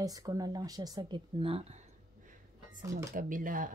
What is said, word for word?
Guys ko na lang siya sa gitna sa magkabila.